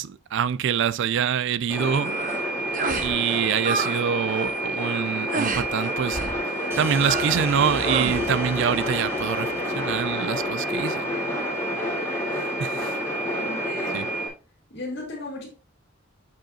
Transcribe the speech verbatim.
aunque las haya herido y haya sido un, un patán, pues también las quise, ¿no? Y también ya ahorita ya puedo reflexionar en las cosas que hice. Sí. Yo no tengo mucho